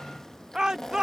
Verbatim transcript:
(no speech)